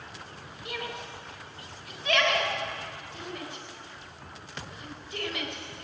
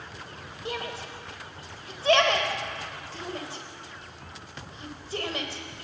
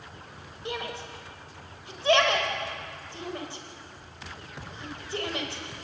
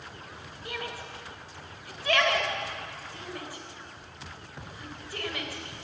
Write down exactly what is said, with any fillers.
Damn it! Damn it! Damn it! Damn it!